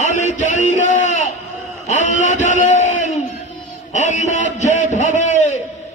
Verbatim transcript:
আমি জানি না, আল্লাহ জানেন আমরা যেভাবে